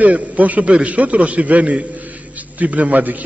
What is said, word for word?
πόσο περισσότερο συμβαίνει στην πνευματική